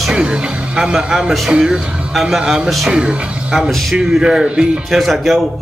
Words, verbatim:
shooter. I'm a, I'm a shooter. I'm a, I'm a shooter. I'm a shooter because I go